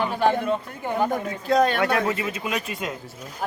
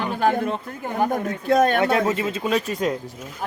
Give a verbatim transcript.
আমরা বুঝি বুঝি কোন হচ্ছে